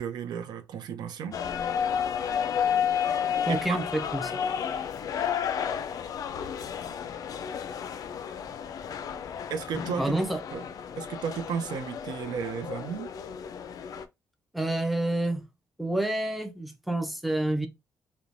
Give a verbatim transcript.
J'aurai leur euh, confirmation. Ok, on fait comme ça. Est-ce que toi, Pardon, tu, ça. est-ce que toi, tu penses inviter les, les amis? Euh, ouais, je pense euh, inviter